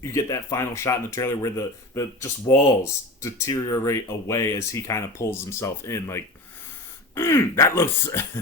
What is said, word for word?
you get that final shot in the trailer where the, the just walls deteriorate away as he kind of pulls himself in. Like, mm, that looks